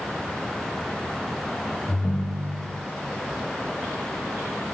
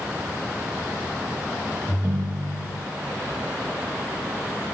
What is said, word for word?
(no speech)